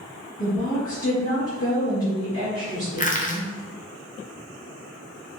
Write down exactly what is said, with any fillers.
The box did not go into the extra station.